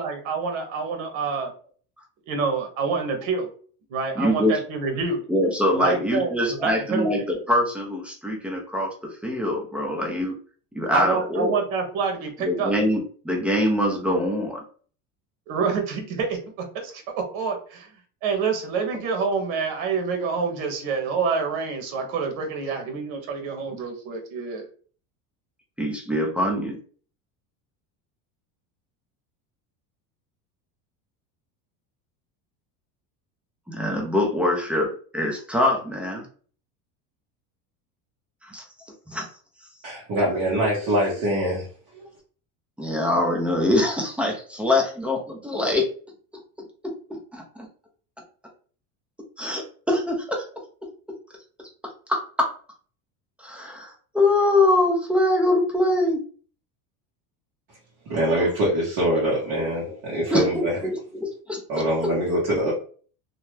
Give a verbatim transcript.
Like I wanna, I wanna, uh, you know, I want an appeal, right? You I want just, that to be reviewed. Yeah, so like you yeah, just acting like the person who's streaking across the field, bro. Like you, you out I, of. I want that flag to be picked the up. Game, the game must go on. Right, the game must go on. Hey, listen, let me get home, man. I didn't make it home just yet. A whole lot of rain, so I caught a break in the yak. Let me gonna try to get home real quick. Yeah. Peace be upon you. And the book worship is tough, man. Got me a nice slice in. Yeah, I already know it's like flag on the plate. Oh, flag on the plate. Man, let me flip this sword up, man. Let me flip it back. Hold on, let me go to the